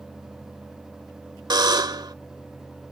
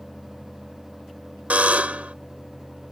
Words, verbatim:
(no speech)